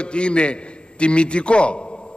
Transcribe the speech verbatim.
ότι είναι τιμητικό